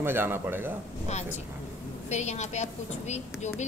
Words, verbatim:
में जाना पड़ेगा। हाँ जी, फिर यहाँ पे आप कुछ भी जो भी